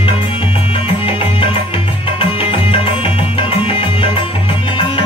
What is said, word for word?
(no speech)